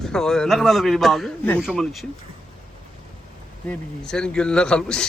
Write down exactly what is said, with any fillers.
Ne kadar vereyim abi yumuşaman için? Ne bileyim. Senin gönlüne kalmış.